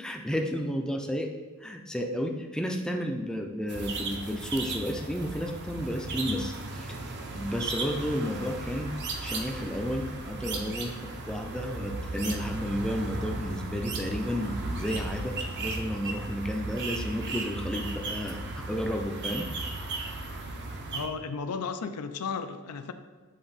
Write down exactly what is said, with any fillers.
لقيت الموضوع سيء، سيء أوي. في ناس بتعمل ب ب بال بالصوص والآيس كريم، وفي ناس بتعمل بالآيس كريم بس. بس برضه الموضوع كان شنيع في الأول، قعدت أجربه واحدة ورا التانية لحد ما بيبقى الموضوع بالنسبة لي تقريبًا زي عادة، لازم لما أروح المكان ده لازم أطلب الخليط ده أجربه، فاهم؟ اه الموضوع ده اصلا كان اتشهر، انا فاكر